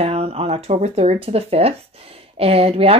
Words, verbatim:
down on October third to the fifth. And we actually